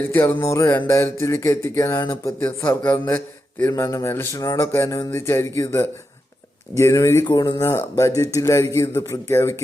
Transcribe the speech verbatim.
ആയിരത്തി അറുന്നൂറ് രണ്ടായിരത്തിലേക്ക് എത്തിക്കാനാണ് ഇപ്പോഴത്തെ സർക്കാരിൻ്റെ തീരുമാനം. ഇലക്ഷനോടൊക്കെ അനുബന്ധിച്ചായിരിക്കും ഇത്. ജനുവരി കൂടുന്ന ബജറ്റിലായിരിക്കും ഇത് പ്രഖ്യാപിക്കുന്നത്.